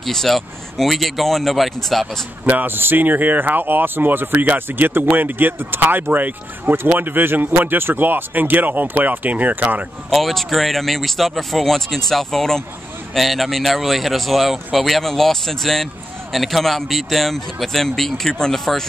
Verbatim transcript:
So when we get going, nobody can stop us. Now, as a senior here, how awesome was it for you guys to get the win, to get the tie break with one division, one district loss, and get a home playoff game here at Conner? Oh, it's great. I mean, we stopped our foot once against South Oldham, and I mean that really hit us low. But we haven't lost since then, and to come out and beat them, with them beating Cooper in the first